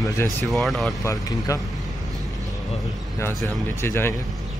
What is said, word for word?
Emergency ward और parking का, और यहाँ से हम नीचे जाएंगे।